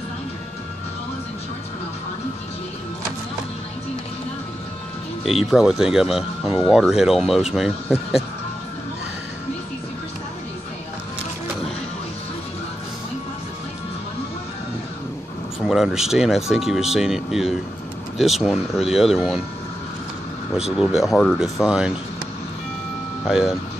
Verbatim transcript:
Yeah, you probably think I'm a I'm a waterhead almost, man. From what I understand, I think he was saying either this one or the other one was a little bit harder to find. I uh,